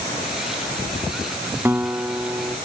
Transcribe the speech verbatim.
(no speech)